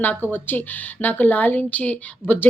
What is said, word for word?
నాకు వచ్చి నాకు లాలించి బుజ్జ